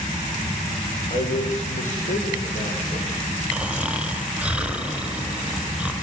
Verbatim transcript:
I will speak about it.